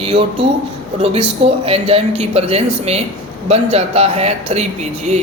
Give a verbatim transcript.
सी O two Rubisco enzyme की presence में बन जाता है थ्री पी जी ए।